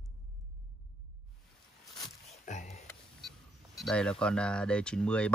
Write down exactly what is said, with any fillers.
Đây là con D chín mươi